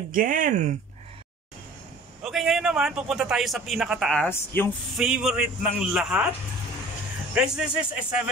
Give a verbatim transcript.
Again. Okay, ngayon naman pupunta tayo sa pinakataas, yung favorite ng lahat. Guys, this is a seven